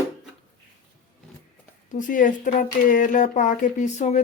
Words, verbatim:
ਤੁਸੀਂ ਇਸ ਤਰ੍ਹਾਂ ਤੇਲ ਪਾ ਕੇ ਪੀਸੋਗੇ